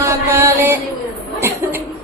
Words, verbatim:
काले